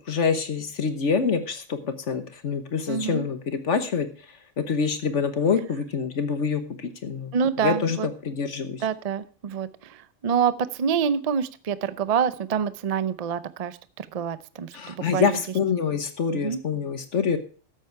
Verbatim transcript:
окружающей среде, мне кажется, сто процентов. Ну и плюс, а зачем, Мгм. ну, переплачивать эту вещь, либо на помойку выкинуть, либо вы ее купите. Ну, Ну я да, тоже вот. так придерживаюсь. Да-да, вот. Но по цене я не помню, чтоб я торговалась, но там и цена не была такая, чтоб торговаться, там что-то А я буквально десять. вспомнила историю, я Мгм. вспомнила историю.